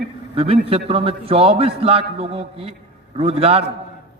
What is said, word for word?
विभिन्न क्षेत्रों में चौबीस लाख लोगों की रोजगार